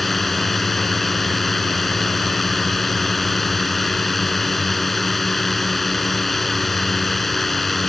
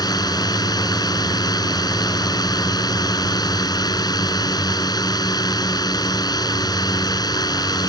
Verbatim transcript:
(no speech)